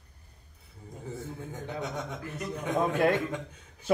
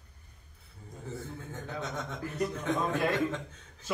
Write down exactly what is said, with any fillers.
Okay.